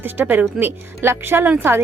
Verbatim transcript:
ప్రతిష్ట పెరుగుతుంది. లక్ష్యాలను సాధి